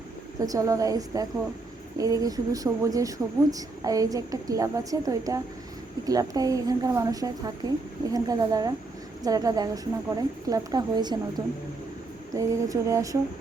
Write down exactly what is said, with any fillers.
তো চলো গাইস দেখো, এইদিকে শুধু সবুজে সবুজ। আর এই যে একটা ক্লাব আছে, তো এটা এই ক্লাবটাই এখানকার মানুষরা থাকে, এখানকার দাদারা যারা এটা দেখাশোনা করে। ক্লাবটা হয়েছে নতুন। তো এইদিকে চলে আসো।